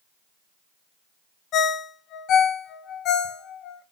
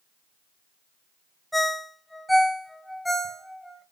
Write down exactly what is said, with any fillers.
(no speech)